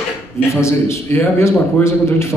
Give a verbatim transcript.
em fazer isso. E é a mesma coisa quando a gente fala